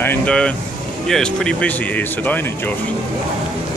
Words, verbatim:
And uh, yeah, it's pretty busy here today, isn't it, Josh?